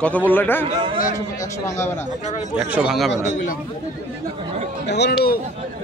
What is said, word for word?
কত বললো এটা? একশো ভাঙাবে না, একশো ভাঙাবে না। এখন একটু